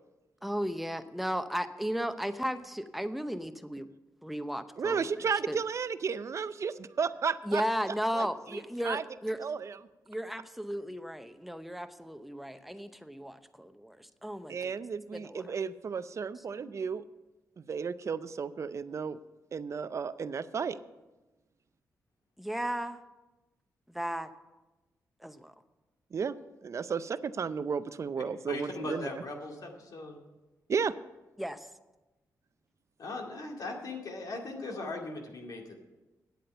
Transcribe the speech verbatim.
Oh yeah, no, I you know I've had to. I really need to re- rewatch. Remember, she tried to kill Anakin. Remember, she was. Yeah, no, she you're tried to you're kill him. You're absolutely right. No, you're absolutely right. I need to rewatch Clone Wars. Oh my and goodness, if we, if, if from a certain point of view, Vader killed Ahsoka in the in the uh, in that fight. Yeah, that as well. Yeah, and that's our second time in the World Between Worlds. Are you talking about that Rebels episode? Yeah. Yes. Uh, I think I think there's an argument to be made to